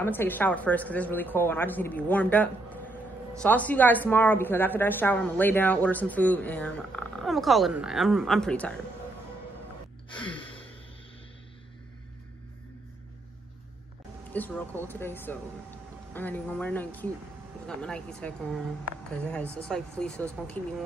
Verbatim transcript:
I'm gonna take a shower first because it's really cold and I just need to be warmed up. So I'll see you guys tomorrow, because after that shower, I'm gonna lay down, order some food, and I'm gonna call it a night. I'm, I'm pretty tired. It's real cold today, so I'm not even wearing nothing cute. I got my Nike tech on because it has, it's like fleece, so it's gonna keep me warm.